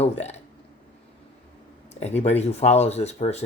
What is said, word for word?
know that. Anybody who follows this person